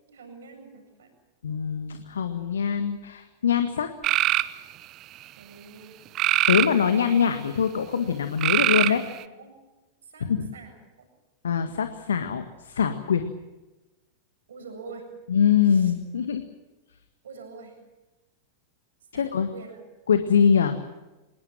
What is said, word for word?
Hồng nhan thì không phải. Hồng nhan, nhan sắc. Nếu mà nói nhan nhản thì thôi cậu không thể nào mà nói được luôn đấy. Sắc sảo. À, sắc sảo, xảo quyệt. Ôi dồi ôi. Uhm. Ôi dồi ôi. Chết rồi. Quyệt gì nhỉ?